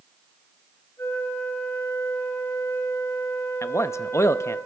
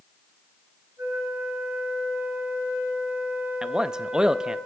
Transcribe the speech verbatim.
At once, an oil can